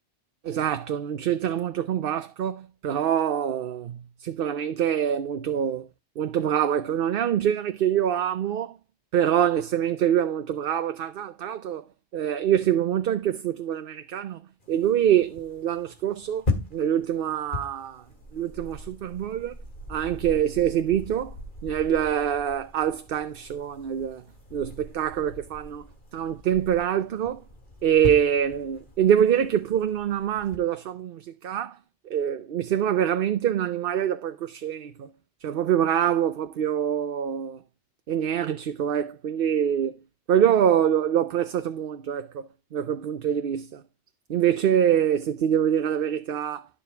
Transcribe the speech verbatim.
Esatto, non c'entra molto con Vasco, però sicuramente è molto, molto bravo. Ecco, non è un genere che io amo, però onestamente lui è molto bravo. Tra, tra- tra l'altro eh, io seguo molto anche il football americano e lui mh, l'anno scorso, nell'ultima l'ultimo Super Bowl, ha anche, si è esibito nel eh, halftime show, nel- nello spettacolo che fanno tra un tempo e l'altro e, e devo dire che pur non amando la sua musica, eh, mi sembra veramente un animale da palcoscenico, cioè proprio bravo, proprio energico, ecco, quindi quello l'ho l'ho apprezzato molto, ecco, da quel punto di vista. Invece, se ti devo dire la verità,